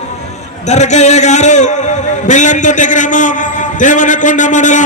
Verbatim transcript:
దర్గయ్య గారు బెల్లంతోటి గ్రామం దేవనకొండ మండలం